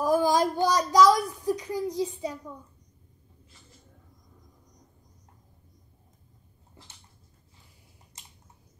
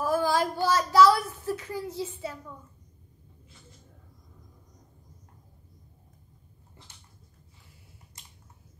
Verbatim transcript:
Oh my god, that was the cringiest ever.